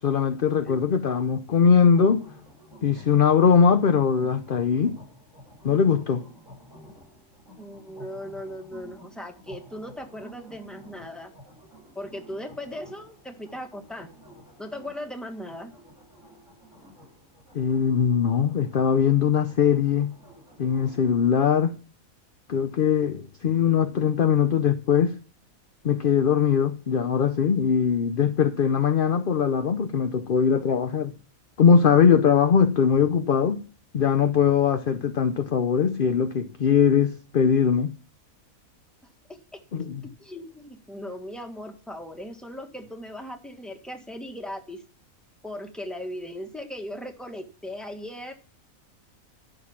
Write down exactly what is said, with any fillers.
Solamente recuerdo que estábamos comiendo, hice una broma, pero hasta ahí no le gustó. No, no, no, no, no. O sea, que tú no te acuerdas de más nada. Porque tú después de eso te fuiste a acostar. No te acuerdas de más nada. Eh, no, estaba viendo una serie en el celular. Creo que sí, unos treinta minutos después me quedé dormido, ya ahora sí, y desperté en la mañana por la alarma porque me tocó ir a trabajar. Como sabes, yo trabajo, estoy muy ocupado, ya no puedo hacerte tantos favores si es lo que quieres pedirme. No, mi amor, favores son los que tú me vas a tener que hacer y gratis. Porque la evidencia que yo recolecté ayer